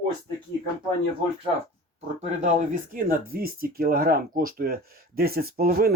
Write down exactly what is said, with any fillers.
Ось такі компанія Voltcraft передали візки на двісті кілограм, коштує десять з половиною.